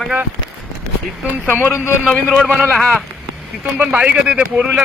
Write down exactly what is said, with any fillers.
इथून समोरून जो नवीन रोड बनवला हा तिथून पण बाईक येते फोर व्हीलर